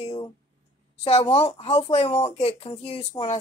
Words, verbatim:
you. So I won't, hopefully I won't get confused when I